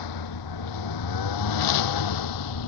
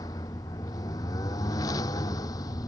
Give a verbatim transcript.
(no speech)